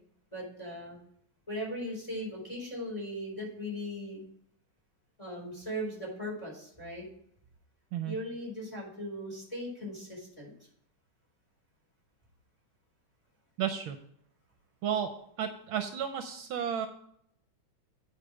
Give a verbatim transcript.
But uh, whenever you save occasionally, that really um, serves the purpose, right? You Mm-hmm. really just have to stay consistent. That's true. Well, at, as long as uh,